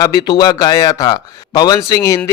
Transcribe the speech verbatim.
अभी तो हुआ गाया था। पवन सिंह हिंदी